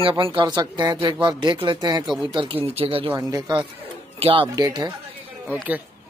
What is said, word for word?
अपन कर सकते हैं। तो एक बार देख लेते हैं कबूतर के नीचे का जो अंडे का क्या अपडेट है। ओके।